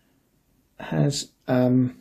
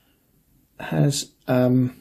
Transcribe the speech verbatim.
has um,